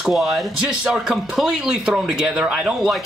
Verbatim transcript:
squad just are completely thrown together. I don't like